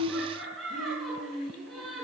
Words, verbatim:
(no speech)